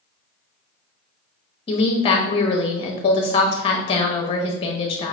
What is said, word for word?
He leaned back wearily and pulled a soft hat down over his bandaged eyes.